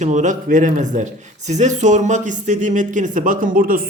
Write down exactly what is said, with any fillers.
olarak veremezler. Size sormak istediğim etken ise bakın burada